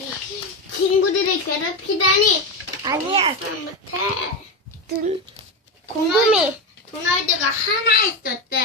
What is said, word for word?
친구들을 괴롭히다니. 아니야. 못해. 궁금해. 도널드가 하나 있었대.